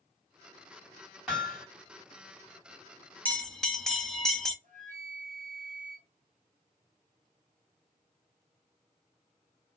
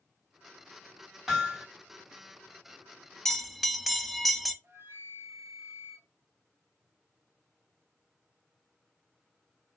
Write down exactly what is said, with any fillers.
(no speech)